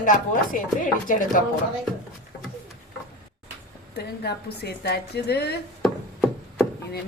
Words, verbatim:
தேங்காய் சேர்த்து இடிச்செடுக்க போறோம். தேங்காய் பூ சேர்த்தாச்சுது.